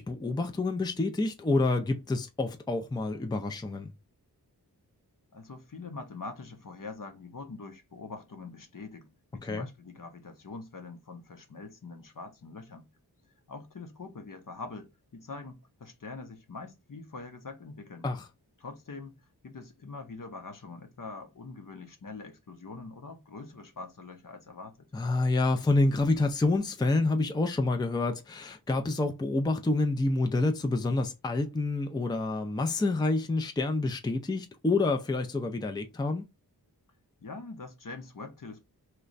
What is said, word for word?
Beobachtungen bestätigt oder gibt es oft auch mal Überraschungen? Also viele mathematische Vorhersagen, die wurden durch Beobachtungen bestätigt, wie zum Okay. Beispiel die Gravitationswellen von verschmelzenden schwarzen Löchern. Auch Teleskope wie etwa Hubble, die zeigen, dass Sterne sich meist wie vorhergesagt entwickeln. Ach, Trotzdem gibt es immer wieder Überraschungen, etwa ungewöhnlich schnelle Explosionen oder auch größere schwarze Löcher als erwartet. ah ja, von den Gravitationswellen habe ich auch schon mal gehört. Gab es auch Beobachtungen, die Modelle zu besonders alten oder massereichen Sternen bestätigt oder vielleicht sogar widerlegt haben? Ja, das James Webb-Teleskop